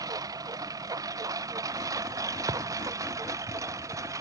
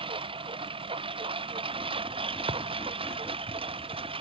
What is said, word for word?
(no speech)